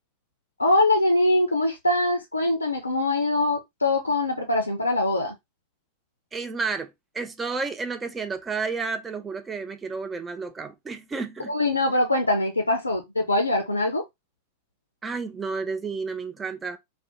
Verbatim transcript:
Hola Janine, ¿cómo estás? Cuéntame, ¿cómo ha ido todo con la preparación para la boda? Eismar, estoy enloqueciendo. Cada día te lo juro que me quiero volver más loca. Uy, no, pero cuéntame, ¿qué pasó? ¿Te puedo ayudar con algo? Ay, no, eres divina, me encanta.